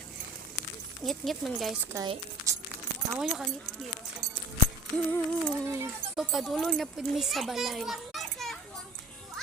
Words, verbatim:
Ngit-ngit man guys kay. Ako nyo kang ngit-ngit. So, padulo na po mi sa balay.